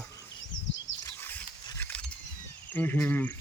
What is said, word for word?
Mm-hmm.